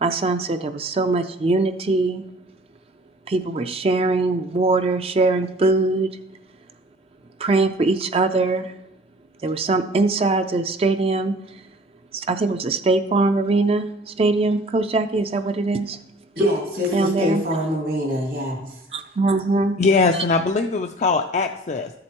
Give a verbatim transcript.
My son said there was so much unity. People were sharing water, sharing food, praying for each other. There was some inside the stadium. I think it was the State Farm Arena Stadium. Coach Jackie, is that what it is? Yes, it's the State Farm Arena, yes. Mm-hmm. Yes, and I believe it was called Access.